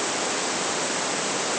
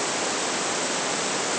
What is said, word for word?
(no speech)